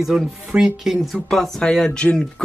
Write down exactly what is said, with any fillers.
So ein freaking Super Saiyajin